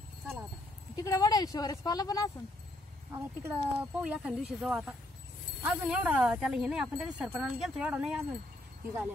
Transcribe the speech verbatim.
चला आता तिकडे वडेल शिवरेस पाला पण असून आता तिकडं पाहू एखाद्या दिवशी जाऊ आता अजून एवढा त्याला हे नाही आपण तरी सरपणाला गेलतो एवढा नाही अजून हे झालं